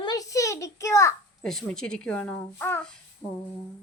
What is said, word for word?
വിഷമിച്ചിരിക്കുവാണോ? ഓ